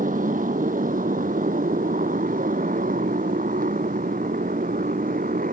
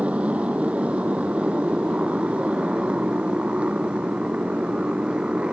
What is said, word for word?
(no speech)